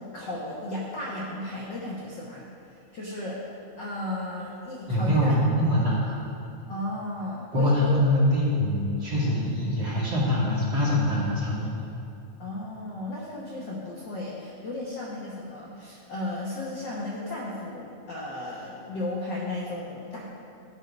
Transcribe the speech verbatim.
烤羊大羊排那种是吗？就是呃一烤一个。也没有那么大。哦，不过它那个内部确实也还算大吧，巴掌大的差不多。哦，那这样其实很不错诶，有点像那个什么，呃，是不是像那个战斧呃牛排那种大